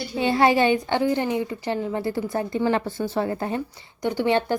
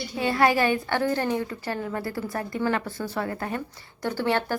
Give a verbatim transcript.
हे hi guys, आरोही राणी YouTube चॅनलमध्ये तुमचं अगदी मनापासून स्वागत आहे. तर तुम्ही आत्ताच